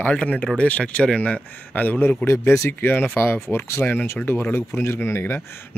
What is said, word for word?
ஆல்டர்னேட்டருடைய structure என்ன, அது உள்ள இருக்கக்கூடிய பேசிக்கான ஒர்க்ஸ்லாம் என்னன்னு சொல்லிட்டு ஓரளவுக்கு புரிஞ்சிருக்குன்னு நினைக்கிறேன்.